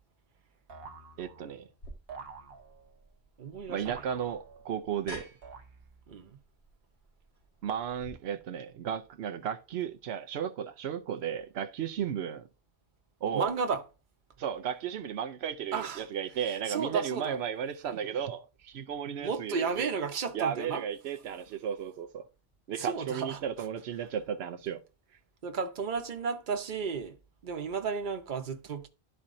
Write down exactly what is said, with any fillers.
えっとね、まあ、田舎の高校で、うん、まん、えっとね、学、なんか学級、違う、小学校だ、小学校で学級新聞を、漫画だ。そう、学級新聞に漫画描いてるやつがいて、なんかみんなにうまいうまい言われてたんだけど、引きこもりのやつもっとやべえのが来ちゃったんだよな。やべえのがいてって話、そうそうそうそう。で、書き込みに行ったら友達になっちゃったって話を。友達になったし、でもいまだになんかずっと